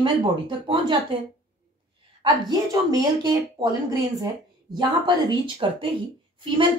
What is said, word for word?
Female body तक पहुंच जाते हैं। अब ये जो मेल के पॉलन ग्रेन्स हैं यहाँ पर रीच करते ही फीमेल